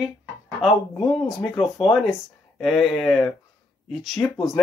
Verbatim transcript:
alguns microfones é, é, e tipos, né?